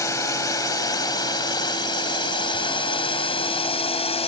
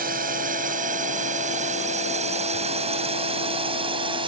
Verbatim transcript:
(no speech)